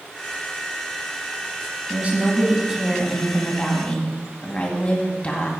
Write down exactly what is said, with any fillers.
There's nobody to care anything about me, whether I live or die.